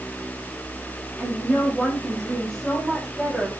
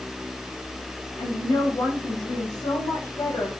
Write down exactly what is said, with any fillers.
I know one can do so much better